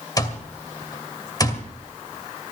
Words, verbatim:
(no speech)